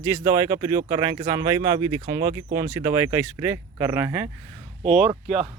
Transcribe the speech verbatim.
जिस दवाई का प्रयोग कर रहे हैं किसान भाई, मैं अभी दिखाऊंगा कि कौन सी दवाई का स्प्रे कर रहे हैं और क्या